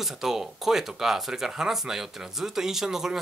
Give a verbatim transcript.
さと声とかそれから話す内容っていうのはずっと印象に残ります。